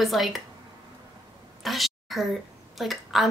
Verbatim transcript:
was like, that shit hurt. Like, I'm